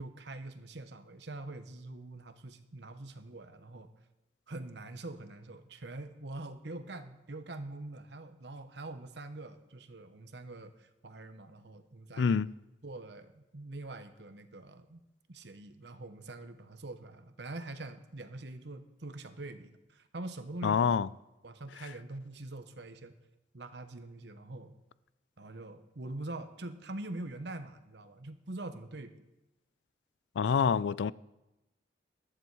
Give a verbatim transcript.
就开一个什么线上会，线上会蜘蛛拿不出拿不出成果来，然后很难受很难受，全我给我干给我干懵了。还有然后还有我们三个就是我们三个华人嘛，然后我们三个做了另外一个那个协议，然后我们三个就把它做出来了。本来还想两个协议做做个小对比，他们什么东西往上开源东西之后出来一些垃圾东西，然后然后就我都不知道，就他们又没有源代码，你知道吧？就不知道怎么对比。啊，我懂。